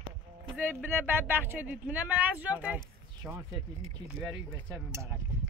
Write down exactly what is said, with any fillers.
Kızı bile bedbaxt edip. Mine ben az yok de. Şans ettim ki güveri beçem bagat.